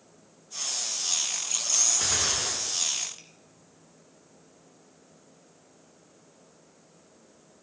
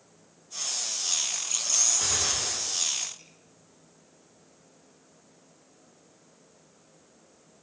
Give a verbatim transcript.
(no speech)